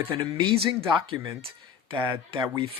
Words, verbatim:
with an amazing document that, that we